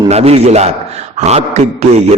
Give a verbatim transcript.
நவில்கிறார். ஆக்குக்கே